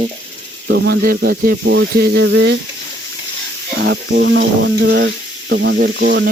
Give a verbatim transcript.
তোমাদের কাছে পৌঁছে যাবে। আর পূর্ণ বন্ধুরা, তোমাদেরকে অনেক